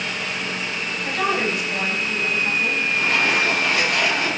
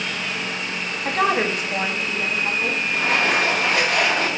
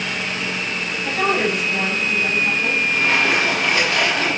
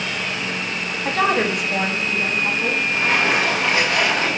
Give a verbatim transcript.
A daughter was born to the young couple.